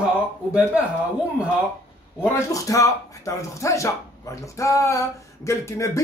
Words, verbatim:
وباباها وامها وراجل اختها، حتى راجل اختها جا، راجل اختها قال لك